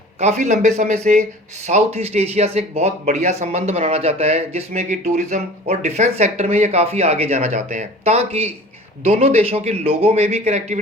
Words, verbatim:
काफ़ी लंबे समय से साउथ ईस्ट एशिया से एक बहुत बढ़िया संबंध बनाना चाहता है, जिसमें कि टूरिज्म और डिफेंस सेक्टर में ये काफ़ी आगे जाना चाहते हैं, ताकि दोनों देशों के लोगों में भी कनेक्टिविटी